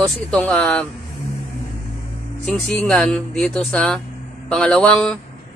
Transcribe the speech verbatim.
Itong uh, singsingan dito sa pangalawang